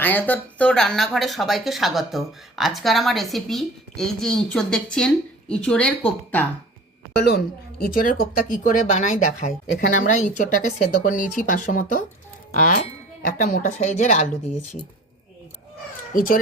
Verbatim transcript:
আয়তত্ব রান্নাঘরে সবাইকে স্বাগত। আজকার আমার রেসিপি এই যে ইঁচড় দেখছেন, ইঁচড়ের কোপ্তা। চলুন ইঁচড়ের কোপ্তা কি করে বানাই দেখাই। এখানে আমরা ইঁচড়টাকে সেদ্ধ করে নিয়েছি পাঁচশো মতো, আর একটা মোটা সাইজের আলু দিয়েছি। ইঁচড়